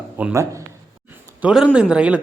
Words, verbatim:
உண்மை. தொடர்ந்து இந்த ரயிலுக்கு